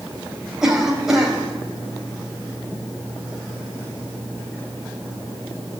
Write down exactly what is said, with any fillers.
(no speech)